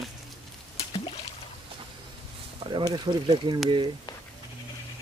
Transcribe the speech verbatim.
আরে আমাদের শরীফটা কিনবে।